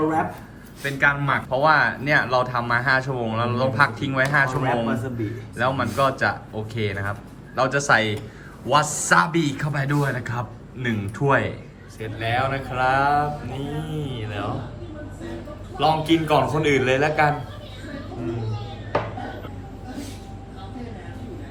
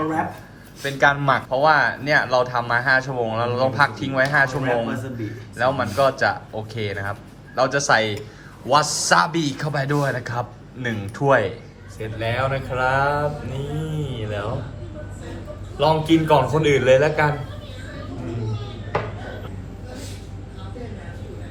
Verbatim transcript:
แรปเป็นการหมักเพราะว่าเนี่ยเราทำมาห้าชั่วโมงแล้วเราต้องพักทิ้งไว้ห้าชั่วโมงแล้วมันก็จะโอเคนะครับเราจะใส่วาซาบิเข้าไปด้วยนะครับหนึ่งถ้วยเสร็จแล้วนะครับนี่แล้วลองกินก่อนคนอื่นเลยแล้วกัน